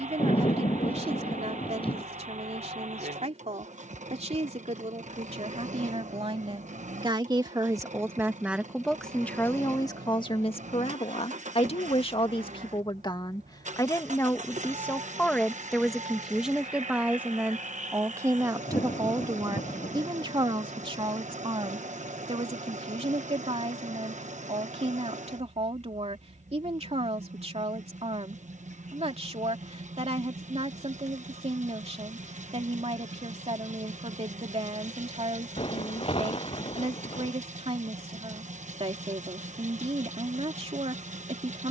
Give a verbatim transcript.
Even when hunting Felicia's been up, Betty's determination is trifle, but she is a good little creature, happy in her blindness. Guy gave her his old mathematical books, and Charlie always calls her Miss Parabola. I do wish all these people were gone. I didn't know it would be so horrid. There was a confusion of goodbyes, and then all came out to the hall door, even Charles with Charlotte's arm. There was a confusion of goodbyes, and then all came out to the hall door, even Charles with Charlotte's arm. I'm not sure that I had not something of the same notion, that he might appear suddenly and forbid the banns entirely for Amy's sake, and as the greatest kindness to her. Should I say this? Indeed, I am not sure if becoming